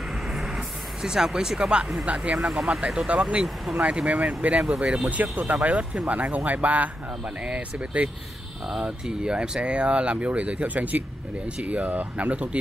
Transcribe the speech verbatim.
Xin chào quý anh chị các bạn, hiện tại thì em đang có mặt tại Toyota Bắc Ninh. Hôm nay thì bên, bên em vừa về được một chiếc Toyota Vios phiên bản hai không hai ba, bản e xê vê tê. à, Thì em sẽ làm video để giới thiệu cho anh chị, để anh chị uh, nắm được thông tin